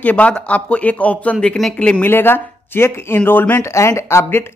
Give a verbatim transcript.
के बाद आपको एक ऑप्शन देखने के लिए मिलेगा चेक इनरोलमेंट एंड अपडेट